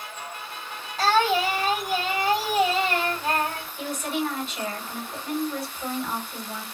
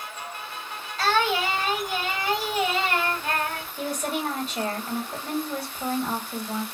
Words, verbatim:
Oh yeah, yeah, yeah. He was sitting on a chair and a footman was pulling off his watch.